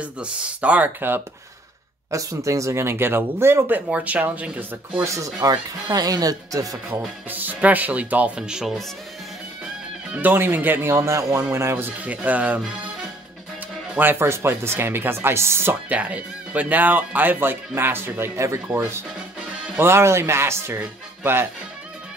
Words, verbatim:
is the Star Cup. That's when things are going to get a little bit more challenging because the courses are kind of difficult, especially Dolphin Shoals. Don't even get me on that one when I was a kid, um, when I first played this game because I sucked at it. But now I've like mastered like every course. Well, not really mastered, but